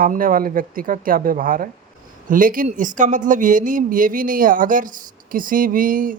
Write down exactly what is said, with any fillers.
सामने वाले व्यक्ति का क्या व्यवहार है। लेकिन इसका मतलब ये नहीं ये भी नहीं है, अगर किसी भी